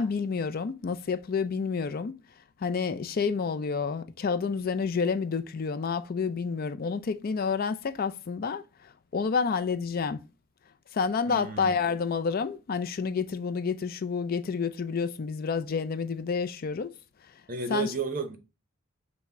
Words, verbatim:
bilmiyorum. Nasıl yapılıyor bilmiyorum. Hani şey mi oluyor? Kağıdın üzerine jöle mi dökülüyor? Ne yapılıyor bilmiyorum. Onun tekniğini öğrensek aslında onu ben halledeceğim. Senden de hatta Hmm. yardım alırım. Hani şunu getir, bunu getir, şu bu getir götür biliyorsun. Biz biraz cehennemin dibinde yaşıyoruz. Evet, Sen evet, yok yok.